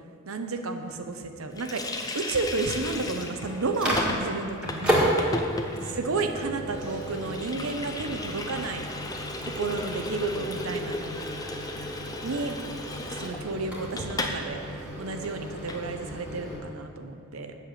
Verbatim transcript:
何時間も過ごせちゃう。なんか宇宙と一緒なんだと思います。多分ロマンなんですよ。すごい彼方遠くの人間が手に届かない心の出来事みたいなにその恐竜も私の中で同じようにカテゴライズされてるのかなと思って、